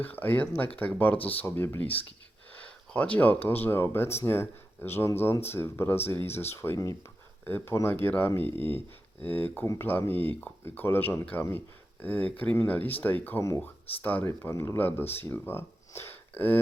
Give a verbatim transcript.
a jednak tak bardzo sobie bliskich. Chodzi o to, że obecnie rządzący w Brazylii ze swoimi ponagierami i kumplami i koleżankami kryminalista i komuch stary pan Lula da Silva